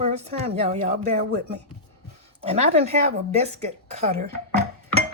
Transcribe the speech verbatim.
First time, y'all. Y'all bear with me. And I didn't have a biscuit cutter.